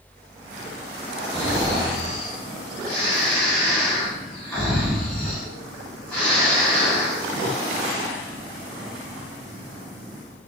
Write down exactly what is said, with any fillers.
(no speech)